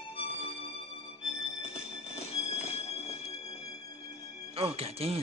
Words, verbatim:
Oh, goddamn.